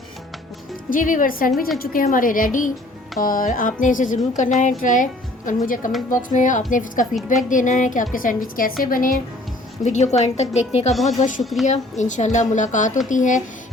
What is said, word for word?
जी viewers, sandwich हो चुके हैं हमारे रेडी और आपने इसे ज़रूर करना है ट्राई और मुझे कमेंट बॉक्स में आपने इसका फ़ीडबैक देना है कि आपके सैंडविच कैसे बने। वीडियो को एंड तक देखने का बहुत बहुत शुक्रिया। इंशाल्लाह मुलाकात होती है